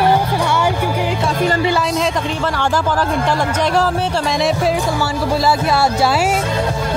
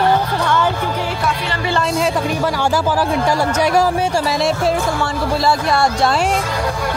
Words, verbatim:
फिलहाल क्योंकि काफ़ी लंबी लाइन है, तकरीबन आधा पौना घंटा लग जाएगा हमें, तो मैंने फिर सलमान को बोला कि आप जाएं